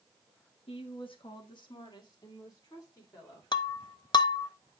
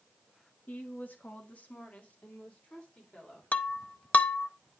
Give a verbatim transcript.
He who was called the smartest and most trusty fellow.